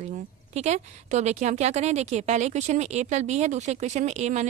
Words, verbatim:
ठीक है, तो अब देखिए हम क्या करें, देखिए पहले इक्वेशन में a प्लस बी है, दूसरे इक्वेशन में a माइनस